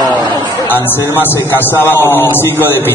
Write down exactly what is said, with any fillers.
Anselma se casaba con un ciclo de